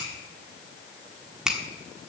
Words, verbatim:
(no speech)